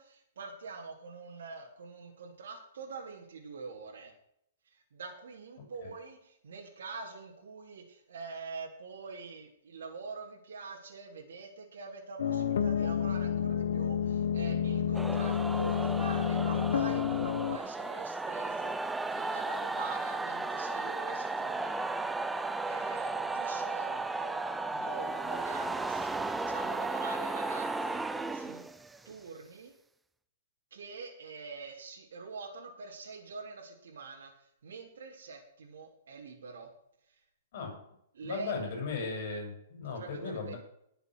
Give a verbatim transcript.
partiamo con un, con un contratto da ventidue ore. Da qui in Ok. poi, nel caso in cui eh, poi il lavoro vi piace, vedete che avete la possibilità di lavorare ancora di più, eh, il contratto diventa full time, si possono fare diversi mesi, che sono turni che eh, si ruotano per sei giorni alla settimana, mentre il settimo è libero. Ah, va Lei bene, per me, no, per me va tranquillamente bene.